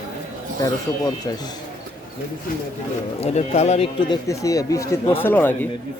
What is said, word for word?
তেরোশো পঞ্চাশ। এটার কালার একটু দেখতেছি বৃষ্টি পড়ছিল নাকি